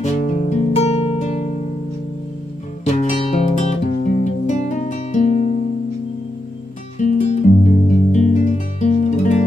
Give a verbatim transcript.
(no speech)